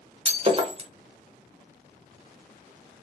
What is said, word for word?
(no speech)